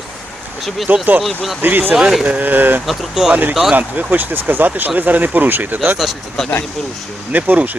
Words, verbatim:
Щоб тобто, дивіться, ви, е, на тротуарі, пане лейтенант, ви хочете сказати, що так. ви зараз не порушуєте, я так? Я старший лейтенант, так, я не порушую. Не порушуєте.